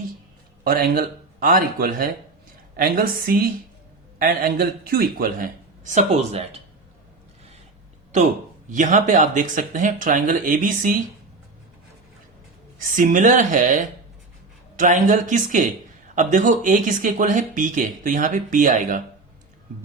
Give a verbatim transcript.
और angle are equal है, angle C and angle Q equal है, सपोज दैट। तो यहां पे आप देख सकते हैं ट्राइंगल एबीसी सिमिलर है ट्राइंगल किसके, अब देखो ए किसके इक्वल है, पी के, तो यहां पे पी आएगा।